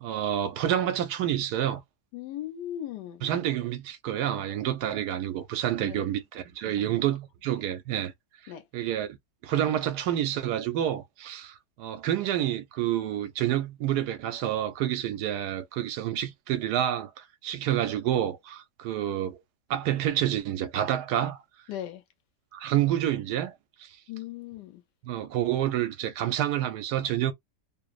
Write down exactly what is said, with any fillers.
어, 포장마차촌이 있어요. 음, 부산대교 밑일 거예요. 아마 영도다리가 아니고 부산대교 네, 밑에 저희 네, 영도 쪽에 예. 네. 여기에 포장마차촌이 있어가지고 어, 굉장히 그 저녁 무렵에 가서 거기서 이제 거기서 음식들이랑 시켜가지고 그 앞에 펼쳐진 이제 바닷가 네. 한 구조 이제 음, 어, 그거를 이제 감상을 하면서 저녁